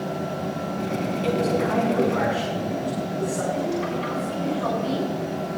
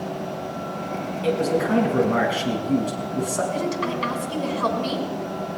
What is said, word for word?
It was a kind remark she used with such... Didn't I ask you to help me?